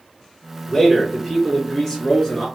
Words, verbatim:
Later, the people of Greece rose in